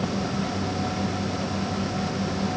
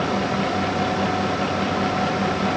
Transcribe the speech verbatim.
(no speech)